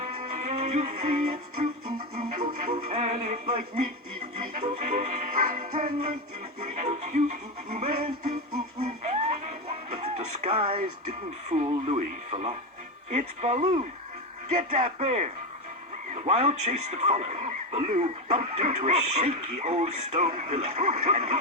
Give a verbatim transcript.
You see it's true, and it's like me. Can learn to be human too. But the disguise didn't fool Louis for long. It's Baloo. Get that bear. In the wild chase that followed, Baloo bumped into a shaky old stone pillar. And